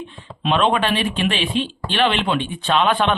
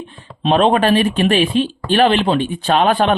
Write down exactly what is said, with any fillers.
మరొకటి అనేది కింద వేసి ఇలా వెళ్ళిపోండి. ఇది చాలా చాలా